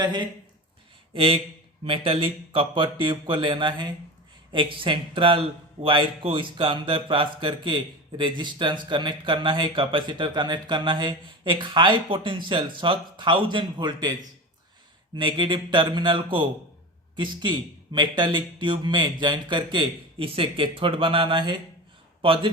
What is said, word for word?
है, एक metallic copper tube को लेना है, एक सेंट्रल वायर को इसका अंदर पास करके रेजिस्टेंस कनेक्ट करना है, कैपेसिटर कनेक्ट करना है, एक high potential thousand voltage negative terminal को किसकी मेटालिक ट्यूब में जॉइंट करके इसे कैथोड बनाना है, पॉजिटिव